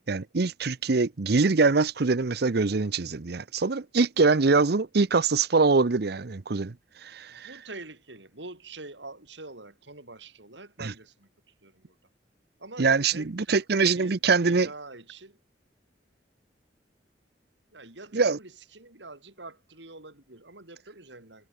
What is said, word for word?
Yani ilk Türkiye'ye gelir gelmez kuzenim mesela gözlerini çizdirdi yani. Sanırım ilk gelen cihazın ilk hastası falan olabilir yani benim kuzenim. Bu tehlikeli. Bu şey şey olarak, konu başlığı olarak ben de sana katılıyorum burada. Ama yani şimdi bu teknolojinin bir kendini için yani yatırım biraz riskini birazcık arttırıyor olabilir ama deprem üzerinden